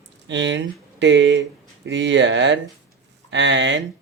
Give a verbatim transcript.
interior and